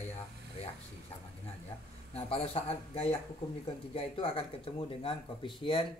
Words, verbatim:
gaya reaksi sama dengan ya. Nah, pada saat gaya hukum dikon tiga itu akan ketemu dengan koefisien